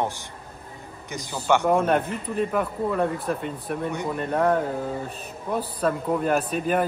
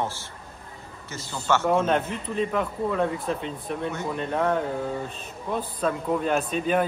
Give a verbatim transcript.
Question parcours. Bah, on a vu tous les parcours, on a vu que ça fait une semaine oui. qu'on est là. Euh, je pense que ça me convient assez bien.